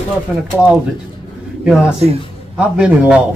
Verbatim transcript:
Stuff in the closet. You know, I seen, I've been in law.